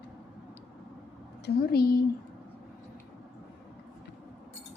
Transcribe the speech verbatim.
Sorry.